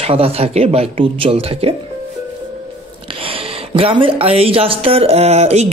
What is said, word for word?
সাদা থাকে বা একটু উজ্জ্বল থাকে। গ্রামের এই রাস্তার এই